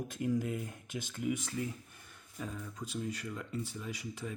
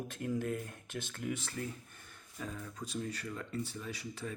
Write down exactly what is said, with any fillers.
in there just loosely. Uh, put some insulation tape